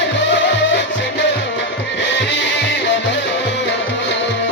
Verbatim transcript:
(no speech)